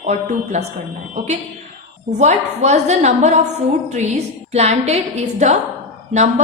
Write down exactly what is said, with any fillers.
और two plus करना है. Okay, what was the number of fruit trees planted if the number